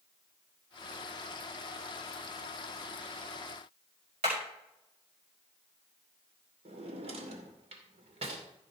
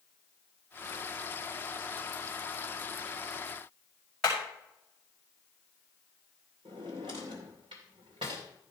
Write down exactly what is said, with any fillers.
(no speech)